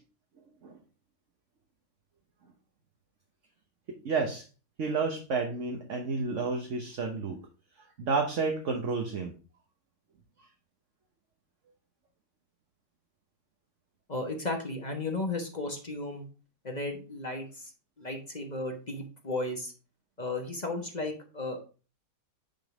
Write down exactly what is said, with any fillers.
Yes, he loves Padmeen and he loves his son Luke. Darkseid controls him. Uh, exactly, and you know his costume, red lights, lightsaber, deep voice. Uh, he sounds like a